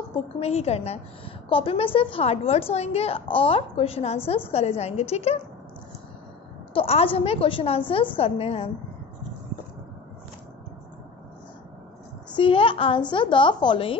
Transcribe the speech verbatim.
Book में ही करना है। कॉपी में सिर्फ हार्ड वर्ड्स होंगे और क्वेश्चन आंसर्स करे जाएंगे, ठीक है। तो आज हमें क्वेश्चन आंसर्स करने हैं। सी है आंसर द फॉलोइंग